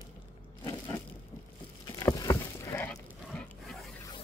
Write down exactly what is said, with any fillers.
(no speech)